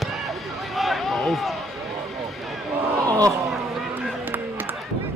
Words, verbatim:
Oh. Oh.